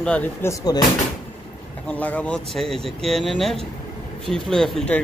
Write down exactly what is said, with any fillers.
আমরা রিপ্লেস করে এখন লাগাবো হচ্ছে এই যে কেএনএন এর ফ্রি ফ্লো ফিল্টার।